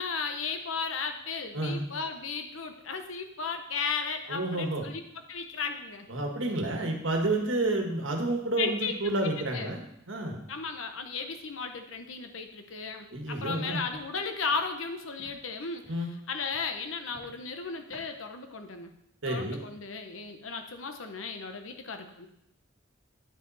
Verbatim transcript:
A for apple, B ah. for beetroot, C for carrot அப்படின்னு ஓஹோஹோ! சொல்லி போட்டு விக்கிறாங்கங்க. ஓ! அப்படிங்களா? இப்ப அது வந்து அதுவும் கூட வந்து ட்ரெண்டிங்ல தூளா போயிட்டுருக்கு. விக்கிறாங்களா? ஆ. ஆமாங்க. அது ஏபிசி மால்ட் ட்ரெண்டிங்ல போயிட்டுருக்கு. ஐய்யய்யோ! அப்புறம் மேல அது உடலுக்கு ஆரோக்கியம்னு சொல்லிட்டு, ம். அதில என்ன நான் ஒரு நிறுவனத்த தொடர்பு கொண்டேங்க. சரி. தொடர்பு கொண்டு எ நான் சும்மா சொன்னேன். என்னோட வீட்டுக்காரருக்கு